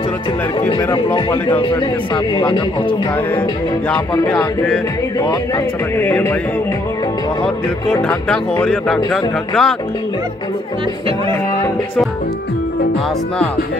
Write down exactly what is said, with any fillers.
सुरक्षित लड़की मेरा ब्लॉग वाली गर्लफ्रेंड के साथ मुलाकात हो चुका है। यहाँ पर भी आके बहुत अच्छा लग रही है भाई, बहुत दिल को ढक ढक हो रही है, ढक ढक ढक ढक। आज ना ये